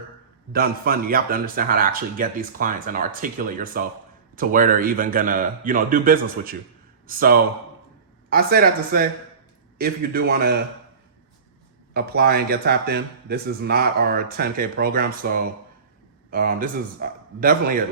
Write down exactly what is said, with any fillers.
done fun, you have to understand how to actually get these clients and articulate yourself to where they're even gonna, you know, do business with you. So I say that to say, if you do want to apply and get tapped in, this is not our ten K program. So um, this is definitely a